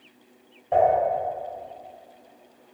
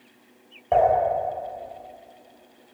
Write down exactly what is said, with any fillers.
(no speech)